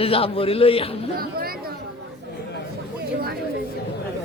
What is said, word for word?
Sabor lo ya.